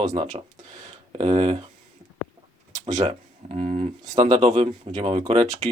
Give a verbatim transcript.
oznacza, yy, że yy, standardowym, gdzie mamy koreczki,